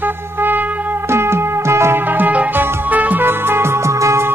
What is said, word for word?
(no speech)